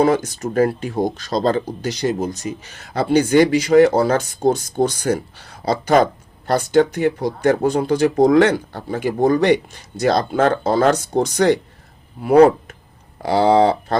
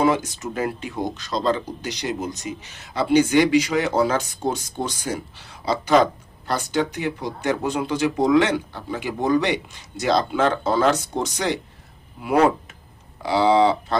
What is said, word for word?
কোনো স্টুডেন্টই হোক সবার উদ্দেশ্যেই বলছি, আপনি যে বিষয়ে অনার্স কোর্স করছেন অর্থাৎ ফার্স্ট ইয়ার থেকে ফোর্থ ইয়ার পর্যন্ত যে পড়লেন, আপনাকে বলবে যে আপনার অনার্স কোর্সে মোট